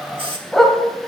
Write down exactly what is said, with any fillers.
(no speech)